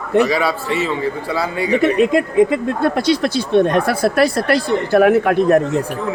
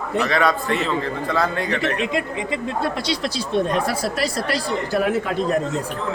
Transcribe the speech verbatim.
अगर आप सही होंगे तो चालान नहीं कटेगा। एक एक एक एक पच्चीस पच्चीस है सर, सत्ताईस सत्ताईस चालानें काटी जा रही है सर।